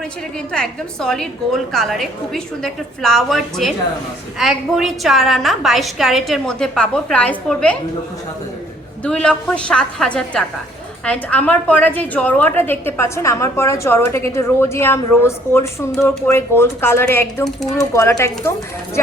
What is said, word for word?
এটা কিন্তু একদম সলিড গোল্ড কালারে খুবই সুন্দর একটা ফ্লাওয়ার চেন, এক ভরি চার আনা বাইশ ক্যারেটের মধ্যে পাবো। প্রাইস পড়বে দুই লক্ষ সাত হাজার টাকা। অ্যান্ড আমার পরা যে জড়োয়াটা দেখতে পাচ্ছেন, আমার পরা জড়োয়াটা কিন্তু রোজিয়াম রোজ গোল্ড সুন্দর করে গোল্ড কালারে একদম পুরো গলাটা একদম